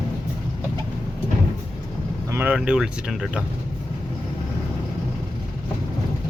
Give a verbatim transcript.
നമ്മളെ വണ്ടി വിളിച്ചിട്ടുണ്ട് കേട്ടോ.